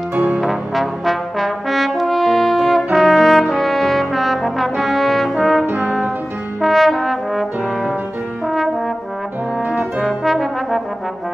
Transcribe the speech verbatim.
(no speech)